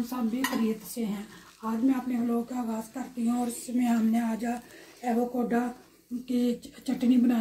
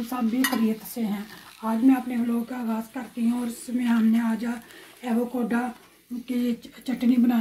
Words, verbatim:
सब भी खरीद से हैं। आज मैं अपने व्लॉग का आगाज़ करती हूँ और उसमें हमने आज एवोकाडो की चटनी बना